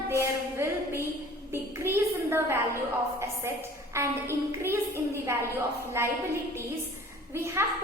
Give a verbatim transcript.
there will be decrease in the value of asset and increase in the value of liabilities, we have